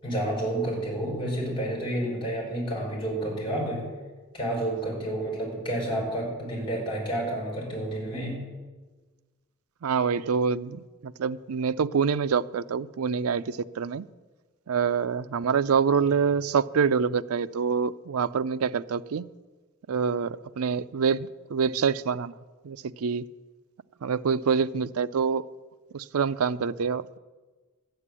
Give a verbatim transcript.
जहाँ जॉब करते हो, वैसे तो पहले तो ये नहीं बताया आपने कहाँ पे जॉब करते हो आप, क्या जॉब करते हो, मतलब कैसा आपका दिन रहता है, क्या काम करते हो दिन में। हाँ वही तो, मतलब मैं तो पुणे में जॉब करता हूँ, पुणे के आईटी सेक्टर में। अ, हमारा जॉब रोल सॉफ्टवेयर डेवलपर का है। तो वहाँ पर मैं क्या करता हूँ कि अ, अपने वेब वेबसाइट्स बनाना, जैसे कि हमें कोई प्रोजेक्ट मिलता है तो उस पर हम काम करते हैं।